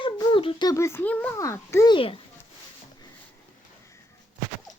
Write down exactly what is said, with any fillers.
Я буду тебе знімати.